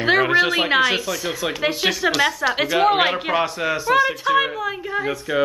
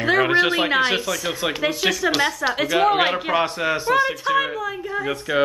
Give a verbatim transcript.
They're right? really it's like, nice. It's just like it's like it's just a mess up. It's got, more we like got a process. We're on a timeline, guys. Let's go.